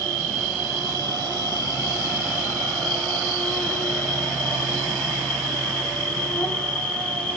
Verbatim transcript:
(no speech)